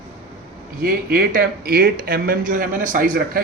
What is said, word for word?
ये eight M eight M M जो है मैंने साइज़ रखा है,